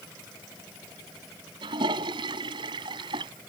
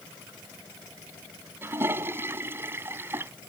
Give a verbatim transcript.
(no speech)